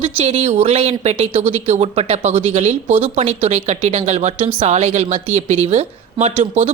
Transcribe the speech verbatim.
புதுச்சேரி உருளையன்பேட்டை தொகுதிக்கு உட்பட்ட பகுதிகளில் பொதுப்பணித்துறை கட்டிடங்கள் மற்றும் சாலைகள் மத்திய பிரிவு மற்றும் பொது